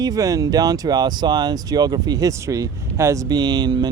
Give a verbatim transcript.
Even down to our science, geography, history has been